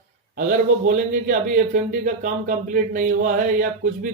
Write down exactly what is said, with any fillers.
अगर वो बोलेंगे कि अभी एफ एम डी का काम कंप्लीट नहीं हुआ है या कुछ भी